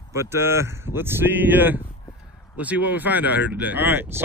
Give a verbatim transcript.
But uh, let's see, uh, let's see what we find out here today. All right. So